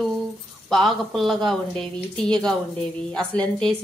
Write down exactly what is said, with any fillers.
బాగా పుల్లగా ఉండేవి, తీయగా ఉండేవి. అసలు ఎంత